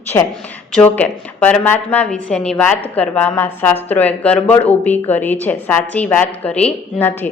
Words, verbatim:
છે। જો કે પરમાત્મા વિશેની વાત કરવામાં શાસ્ત્રોએ ગરબડ ઊભી કરી છે, સાચી વાત કરી નથી।